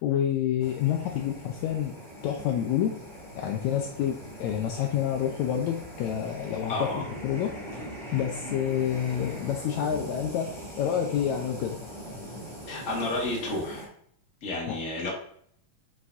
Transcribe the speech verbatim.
والمتحف الجديد حرفيا تحفه بيقولوا، يعني في ناس كتير نصحتني ان انا اروحه برضه لو هتروح خروجه، بس بس مش عارف بقى انت رايك ايه يعني وكده. انا رايي تروح يعني لو